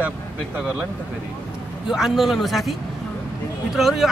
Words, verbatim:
व्यक्त गर्ला नि त फेरि यो आन्दोलन हो साथी मित्रहरु।